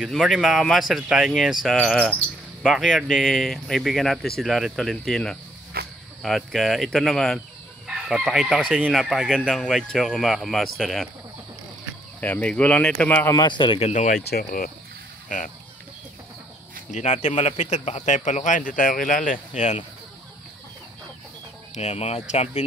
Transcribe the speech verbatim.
Good morning mga kamaster, tayo ngayon sa backyard ni kaibigan natin si Larry Tolentino. At uh, ito naman, papakita ko sa inyo napakagandang white choco mga kamaster. Yan. Yan, may gulang na ito mga kamaster, gandang white choco. Yan. Hindi natin malapit at baka tayo palukain, hindi tayo kilala. Yan. Yan, mga champion